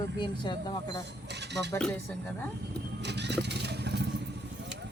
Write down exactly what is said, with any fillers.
Beans వేద్దాం. అక్కడ బొబ్బర్లు వేసాం కదా.